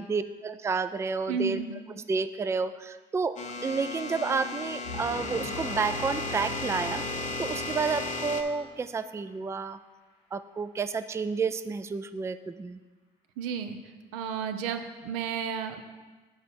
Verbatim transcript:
देर तक जाग रहे हो, हुँ, देर हुँ, तक हुँ। कुछ देख रहे हो। तो लेकिन जब आपने अ, वो उसको बैक ऑन ट्रैक लाया, तो उसके बाद आपको कैसा फ़ील हुआ? आपको कैसा चेंजेस महसूस हुए खुद में? जी। अ, जब मैं